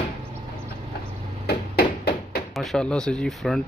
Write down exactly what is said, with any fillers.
माशाल्लाह से जी फ्रंट